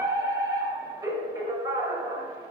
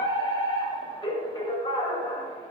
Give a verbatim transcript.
(no speech)